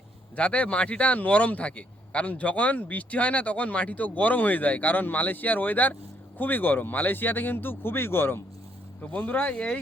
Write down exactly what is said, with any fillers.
যাতে মাটিটা নরম থাকে, কারণ যখন বৃষ্টি হয় না তখন মাটি তো গরম হয়ে যায়, কারণ মালয়েশিয়ার ওয়েদার খুবই গরম, মালয়েশিয়াতে কিন্তু খুবই গরম। তো বন্ধুরা এই